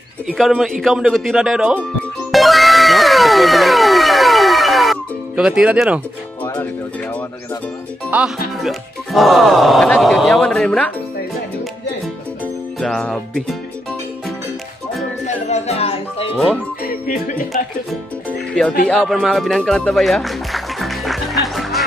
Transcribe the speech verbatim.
Ikaw naman, ikaw mo nagtira dyan, oh. No? Ikaw katira dyan, oh. Wala, kitiyawang na ginagawa. Ah! Kana, kitiyawang na rin mo na? Grabe. Oh? Tiyaw-tiyaw pa mga kabinangkan at tabay, ha?